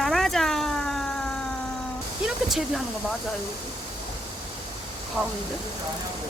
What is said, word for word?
짜라잔. 이렇게 채비하는 거 맞아요? 가운데?